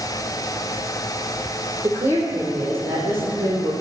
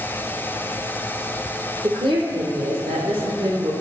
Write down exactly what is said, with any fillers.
The clear thing is that this